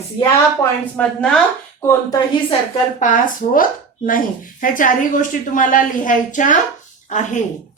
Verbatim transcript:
या पॉइंट्स मधनं कोणतंही सर्कल पास होत नाही. ह्या चारही गोष्टी तुम्हाला लिहायच्या आहे.